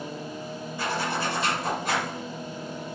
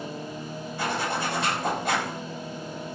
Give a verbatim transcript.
(no speech)